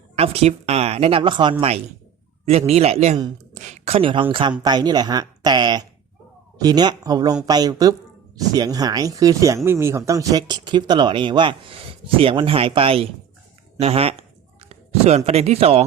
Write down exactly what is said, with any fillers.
อัพคลิปอ่าแนะนำละครใหม่เรื่องนี้แหละเรื่องข้าวเหนียวทองคำไปนี่แหละฮะแต่ทีเนี้ยผมลงไปปุ๊บเสียงหายคือเสียงไม่มีผมต้องเช็คคลิปตลอดไงว่าเสียงมันหายไปนะฮะส่วนประเด็นที่สอง